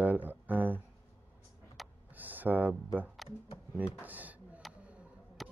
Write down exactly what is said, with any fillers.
un submit